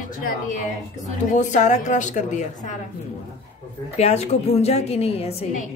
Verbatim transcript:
तो वो सारा क्रश कर दिया, सारा। प्याज को भूंजा कि नहीं ऐसे ही?